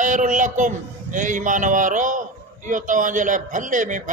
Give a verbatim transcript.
खैरुल लकुम ए ईमान वारो, इहो तव्हांजे लाइ भले में